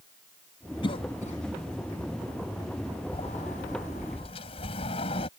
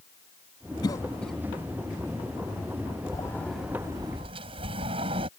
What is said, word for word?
(no speech)